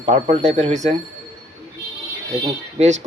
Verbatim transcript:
purple টাইপের হয়েছে, এরকম বেশ